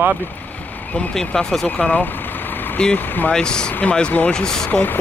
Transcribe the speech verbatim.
Sabe como tentar fazer o canal ir mais e mais longe com